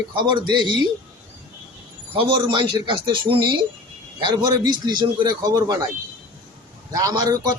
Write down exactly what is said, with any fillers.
খবর দেহি খবর মানুষের কাছ থেকে শুনি এরপরে বিশ্লেষণ করে খবর বানাই আমার কথা